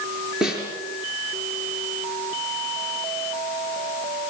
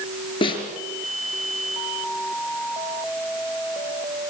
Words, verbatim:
(no speech)